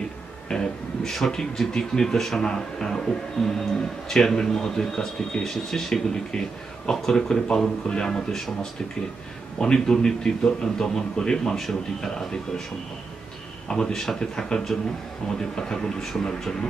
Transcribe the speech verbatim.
সঠিক যে দিক নির্দেশনা চেয়ারম্যান মহোদয়ের কাছ থেকে এসেছে সেগুলিকে অক্ষরে অক্ষরে পালন করলে আমাদের সমাজ থেকে অনেক দুর্নীতি দমন করে মানুষের অধিকার আদায় করা সম্ভব। আমাদের সাথে থাকার জন্য, আমাদের কথাগুলো শোনার জন্য